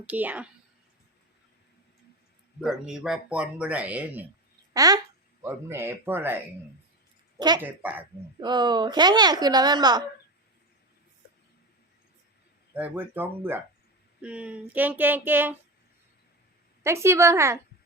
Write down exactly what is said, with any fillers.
เกียงแบบนี้ว่าปอนบ่ได้นี่ฮะปอนแหน่เพราะอะไรแค่ใช้ปากโอ้แค่แห่คือแล้วแม่นบอกได้เพื่อจ้องเบื่ออืมเก่งเก่งเก่งแท็กซี่เบิ้งหัน